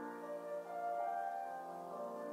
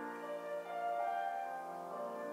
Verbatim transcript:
(no speech)